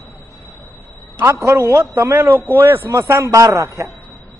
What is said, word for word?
આ ખરું હો, તમે લોકોએ સ્મશાન બહાર રાખ્યા.